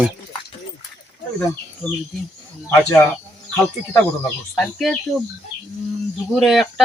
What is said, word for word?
আচ্ছা কালকে কিটা ঘটনা ঘটছে? কালকে তো দুপুরে একটা